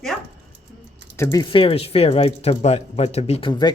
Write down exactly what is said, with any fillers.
Yeah. To be fair is fair, right? To, but but to be convicted.